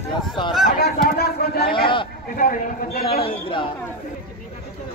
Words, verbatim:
Dasar. Ada saudara kau jalan. Kita yang kerja.